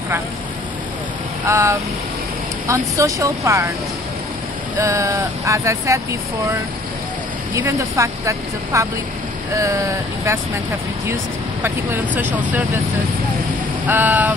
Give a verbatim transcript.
Um, on social part, uh, as I said before, given the fact that the public uh, investment have reduced, particularly on social services, uh,